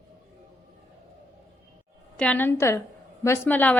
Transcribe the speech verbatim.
त्यानंतर भस्म लावायचं